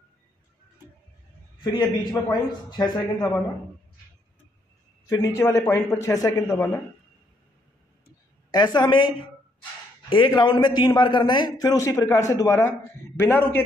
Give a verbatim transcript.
फिर ये बीच में पॉइंट छः सेकंड दबाना, फिर नीचे वाले पॉइंट पर छः सेकंड दबाना। ऐसा हमें एक राउंड में तीन बार करना है। फिर उसी प्रकार से दोबारा बिना रुके